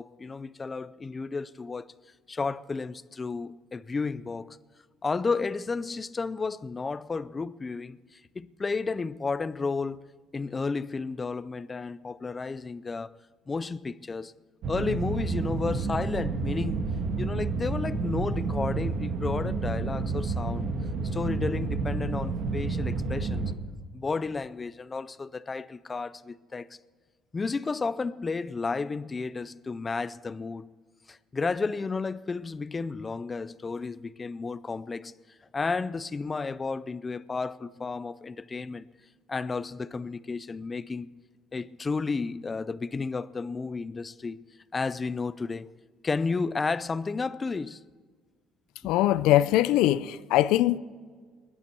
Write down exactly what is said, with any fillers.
you know which allowed individuals to watch short films through a viewing box. Although Edison's system was not for group viewing, it played an important role in early film development and popularizing uh, motion pictures. Early movies, you know, were silent, meaning, you know, like they were like no recording, recorded dialogues or sound. Storytelling depended on facial expressions, body language, and also the title cards with text. Music was often played live in theaters to match the mood. Gradually, you know, like films became longer, stories became more complex, and the cinema evolved into a powerful form of entertainment and also the communication, making it truly uh, the beginning of the movie industry as we know today. Can you add something up to this? Oh, definitely. I think